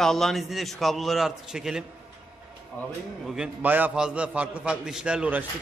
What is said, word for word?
Allah'ın izniyle şu kabloları artık çekelim. Bugün bayağı fazla farklı farklı işlerle uğraştık.